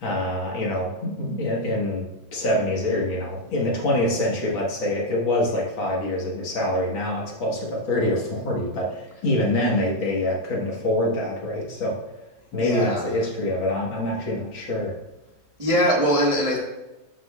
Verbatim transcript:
uh, you know, in, in seventies or, you know, in the twentieth century, let's say it, it was like five years of your salary. Now it's closer to thirty or forty, but even then they, they uh, couldn't afford that, right? So maybe yeah. that's the history of it. I'm, I'm actually not sure. Yeah, well, and, and I,